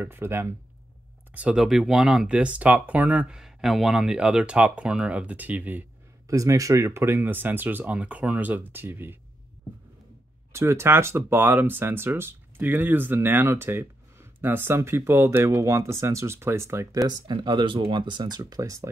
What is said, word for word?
for them. So there'll be one on this top corner and one on the other top corner of the T V. Please make sure you're putting the sensors on the corners of the T V. To attach the bottom sensors, you're going to use the nano tape. Now some people, they will want the sensors placed like this, and others will want the sensor placed like